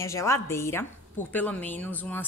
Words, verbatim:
a geladeira por pelo menos umas